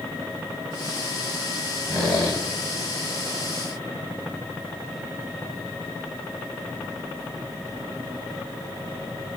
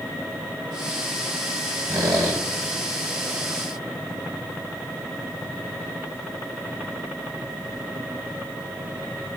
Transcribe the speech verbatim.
(no speech)